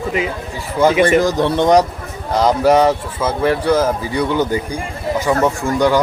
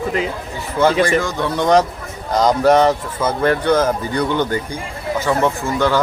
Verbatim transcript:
সোহাগ ভাইকেও ধন্যবাদ। আমরা সোহাগ ভাইয়ের ভিডিওগুলো দেখি, অসম্ভব সুন্দর হয়।